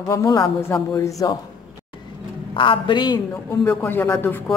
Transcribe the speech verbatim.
Vamos lá, meus amores, ó. Abrindo, o meu congelador ficou